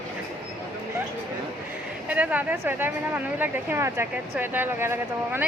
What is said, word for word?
এতিয়া যাওঁতে চুৱেটাৰ পিন্ধা মানুহবিলাক দেখিম আৰু জেকেট চুৱেটাৰ লগাই লগাই যাব মানে